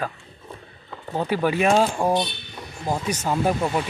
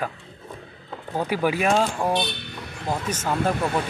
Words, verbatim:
बहुत ही बढ़िया और बहुत ही शानदार प्रॉपर्टी।